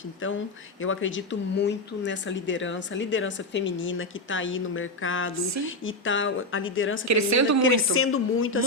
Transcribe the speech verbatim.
Então, eu acredito muito nessa liderança, a liderança feminina que está aí no mercado. Sim. E está a liderança crescendo feminina muito. crescendo muito.